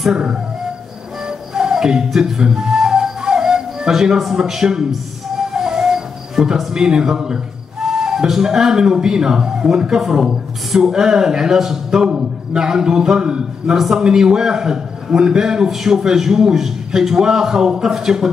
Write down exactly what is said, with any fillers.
سر كيتدفن. اجي نرسمك شمس وترسميني يظلك باش نآمنوا بينا ونكفروا بالسؤال علاش الضوء ما عنده ظل. نرسمني واحد ونبانوا في الشوفه جوج حيت واخا وقفتي